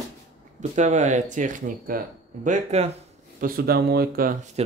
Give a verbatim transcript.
Бытовая техника Бека, посудомойка, стиральная.